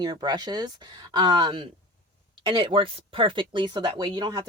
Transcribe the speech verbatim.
your brushes. Um, and it works perfectly, so that way you don't have